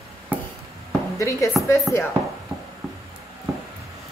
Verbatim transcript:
Um drink especial.